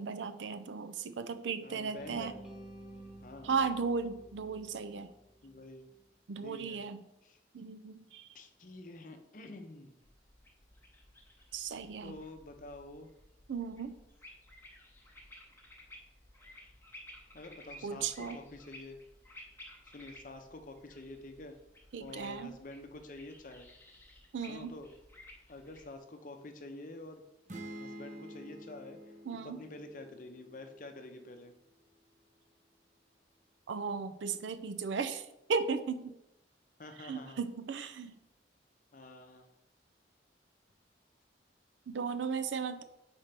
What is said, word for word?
बजाते हैं तो उसी को तो पीटते रहते हैं। हाँ, ढोल। ढोल सही है। वही। ढोल सही ही है। है। हम्म, ठीक है। सही है। तो बताओ। हम्म। अगर बताओ, सास को पूछो। कॉफी चाहिए। सुनिए, सास को कॉफी चाहिए, ठीक है। ठीक है। और हस्बैंड को चाहिए चाय। सुनो हम्म। तो। अगर सास को कॉफी चाहिए और हस्बैंड को चाहिए चाय, तो हम्म। पत्नी पहले क्या करेगी, वाइफ क्या करेगी पहले? ओ, पिस गए पीछे हुए। हाँ। हाँ। दोनों में से मत